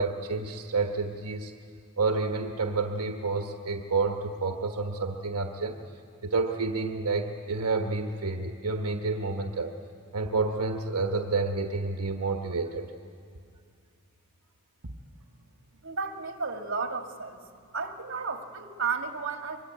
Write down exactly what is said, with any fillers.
change strategies, or even temporarily pause a call to focus on something urgent without feeling like you have been failing. You maintain momentum and confidence rather than getting demotivated. That make a lot of sense. I think I often panic when I